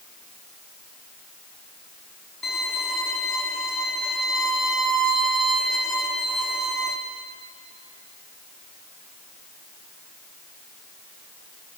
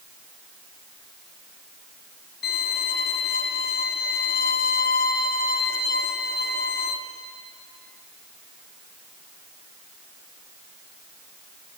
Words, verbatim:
(no speech)